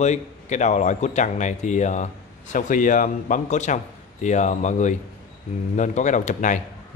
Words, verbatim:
Với cái đầu loại cốt trần này thì uh, sau khi uh, bấm cốt xong thì uh, mọi người um, nên có cái đầu chụp này.